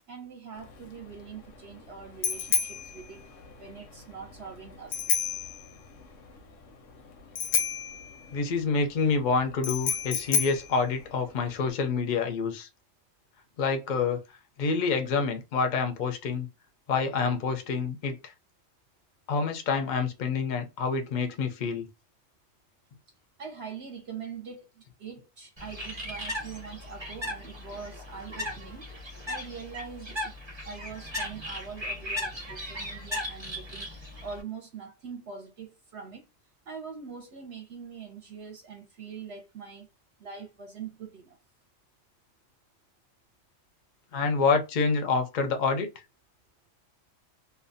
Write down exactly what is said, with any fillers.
And we have to be willing to change our relationships with it when it's not serving us. This is making me want to do a serious audit of my social media use. Like, uh, really examine what I am posting, why I am posting it, how much time I am spending, and how it makes me feel. I highly recommended it. I did one a few months ago and it was eye opening. I realized it, I was spending hours a day on social media and getting almost nothing positive from it. I was mostly making me anxious and feel like my life wasn't good enough. And what changed after the audit?